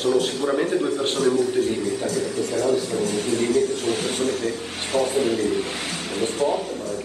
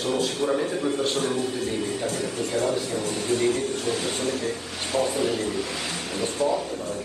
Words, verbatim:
Sono sicuramente due persone molto limite, anche perché il canale si chiama molto limite, sono persone che spostano il limite, nello sport ma anche